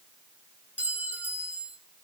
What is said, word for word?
(no speech)